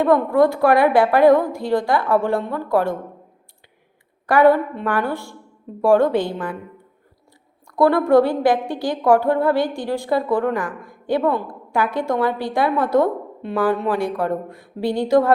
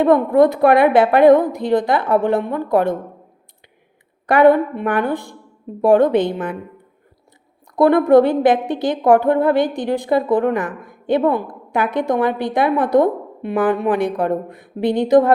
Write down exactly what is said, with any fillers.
এবং ক্রোধ করার ব্যাপারেও ধীরতা অবলম্বন করো, কারণ মানুষ বড় বেঈমান। কোনো প্রবীণ ব্যক্তিকে কঠোরভাবে তিরস্কার করো না এবং তাকে তোমার পিতার মতো মনে করো। বিনীতভাবে